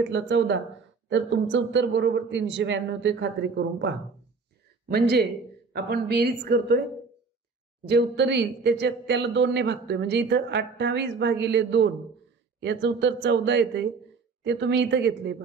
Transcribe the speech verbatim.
घेतलं चौदा तर तुमचं उत्तर बरोबर तीनशे ब्याण्णव होते, खात्री करून पहा. म्हणजे आपण बेरीज करतोय, जे उत्तर येईल त्याच्यात त्याला दोन ने भागतोय. म्हणजे इथं अठ्ठावीस भागिले दोन याचं उत्तर चौदा येते, ते तुम्ही इथं घेतले.